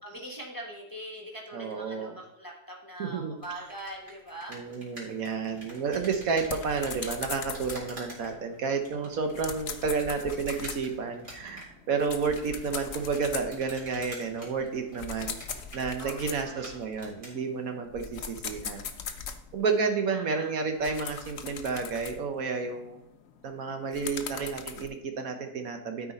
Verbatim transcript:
Mabilis siyang gamitin, di katulad ng mga luma Oo. kong laptop na mabagal, di ba? Hmm, yan. Well, at least kahit papaano, di ba, nakakatulong naman sa'tin. Kahit yung sobrang tagal natin pinag-isipan, pero worth it naman. Kumbaga sa gano'n nga yun, eh, 'no, worth it naman na na Oo. ginastos mo yun. Hindi mo naman pagsisisihan. Kumbaga, di ba, meron nga rin tayong mga simpleng bagay o kaya yung sa mga maliliit na kin na kinikita natin tinatabi na